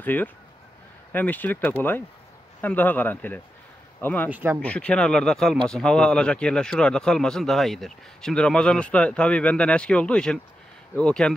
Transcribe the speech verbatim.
çıkıyor. Hem işçilik de kolay hem daha garantili. Ama şu kenarlarda kalmasın, hava yok, alacak yerler şuralarda kalmasın daha iyidir. Şimdi Ramazan evet. Usta tabii benden eski olduğu için o kendi